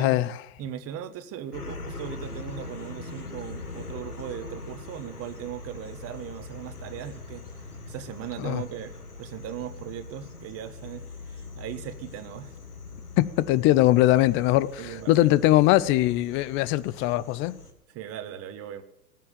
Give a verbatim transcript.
Y mencionándote este grupo, justo ahorita tengo una reunión de cinco, otro grupo de otro curso en el cual tengo que organizarme y vamos a hacer unas tareas, que esta semana tengo ah. que presentar unos proyectos que ya están ahí cerquita, ¿no? Te entiendo completamente, mejor sí, no te entretengo más y ve, ve a hacer tus trabajos, ¿eh? Sí, dale, dale, yo voy.